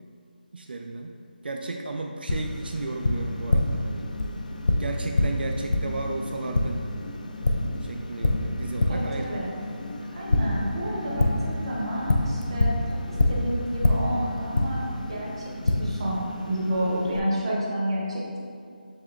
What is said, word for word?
işlerinden. Gerçek ama bu şey için yorumluyorum bu arada. Gerçekten gerçekte var olsalardı şeklinde dizi olarak ayrı. Aynen. Bu arada baktığım zaman işte istediğim gibi olmadı ama gerçekçi bir son gibi oldu. Yani şu açıdan gerçekti.